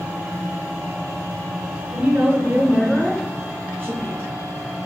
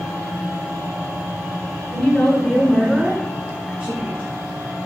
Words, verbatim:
And you know the real murderer?